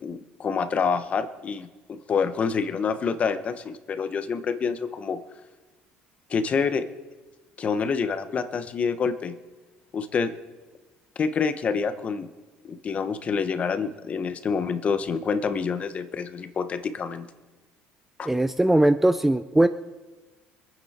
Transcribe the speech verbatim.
como a trabajar y poder conseguir una flota de taxis, pero yo siempre pienso como, qué chévere que a uno le llegara plata así de golpe. ¿Usted qué cree que haría con, digamos, que le llegaran en este momento cincuenta millones de pesos hipotéticamente? En este momento, cincuenta.